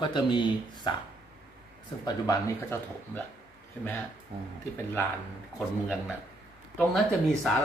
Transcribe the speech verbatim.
ก็จะมีสระซึ่งปัจจุบันนี้เขาจะถมแล้วใช่ไหมฮะที่เป็นลานคนเมืองน่ะตรงนั้นจะมีศาล